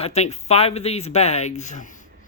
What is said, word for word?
I think five of these bags